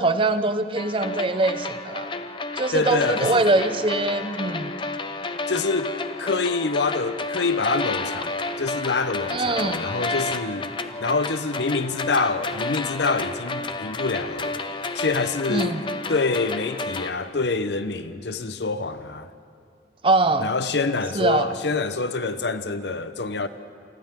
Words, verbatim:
好像都是偏向这一类型的，就是都是为了一些嗯，就是刻意挖的，刻意把它冗长，就是拉的冗长，嗯、然后就是然后就是明明知道明明知道已经赢不了了，却还是对媒体啊、对人民就是说谎啊，哦，然后渲染说渲染说这个战争的重要。